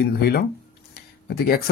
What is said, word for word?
ধৰিলাম গতিকে x